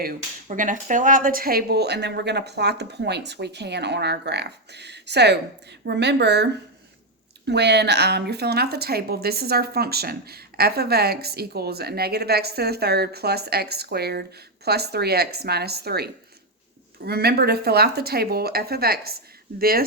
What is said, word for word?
We're going to fill out the table and then we're going to plot the points we can on our graph. So remember, when um, you're filling out the table, this is our function. F of x equals negative x to the third plus x squared plus three x minus three. Remember to fill out the table. F of x, this